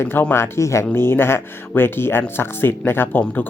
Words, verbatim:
เข้ามาที่แห่งนี้นะฮะเวทีอันศักดิ์สิทธิ์นะครับผมทุก